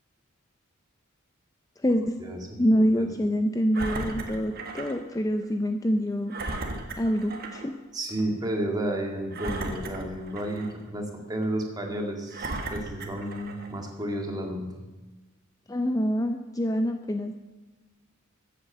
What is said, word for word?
Pues no digo que haya entendido del todo todo, pero sí me entendió algo. Sí, pues, o sea, ahí entiendo, o sea, haciendo ahí las en los pañuelos, pues es aún más curioso el asunto. Ajá, llevan apenas